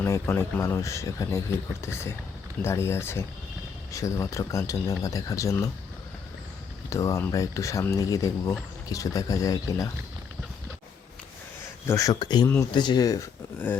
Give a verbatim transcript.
অনেক অনেক মানুষ এখানে ভিড় করতেছে, দাঁড়িয়ে আছে শুধুমাত্র কাঞ্চনজঙ্ঘা দেখার জন্য। তো আমরা একটু সামনে গিয়ে দেখব কিছু দেখা যায় কিনা। দর্শক, এই মুহূর্তে যে